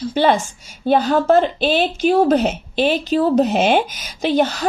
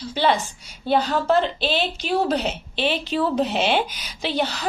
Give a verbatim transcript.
plus यहाँ पर ए cube है, ए क्यूब है तो यहाँ